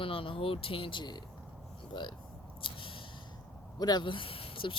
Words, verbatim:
Went on a whole tangent, but whatever. Subscribe.